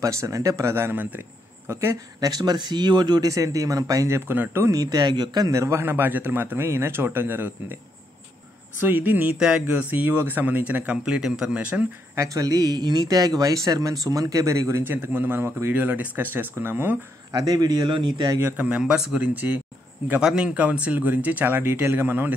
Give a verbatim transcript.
Person అంటే ప్రధానమంత్రి. Okay, next మరి సీఈఓ డ్యూటీస్ ఏంటి? మనం పైన చెప్పుకున్నట్టు నీతి ఆయోగ్ యొక్క నిర్వహణ బాధ్యతలు మాత్రమే ఈయన చూడటం జరుగుతుంది. సో ఇది నీతి ఆయోగ్ సీఈఓకి సంబంధించిన కంప్లీట్ ఇన్ఫర్మేషన్. యాక్చువల్లీ ఈ నీతి ఆయోగ్ వైస్ చైర్మన్ సుమన్ కేబెరీ గురించి ఇంతకుముందు మనం ఒక వీడియోలో డిస్కస్ చేసుకున్నాము. అదే వీడియోలో నీతి ఆయోగ్ యొక్క మెంబర్స్ గురించి, గవర్నింగ్ కౌన్సిల్ గురించి చాలా డీటెయిల్గా మనం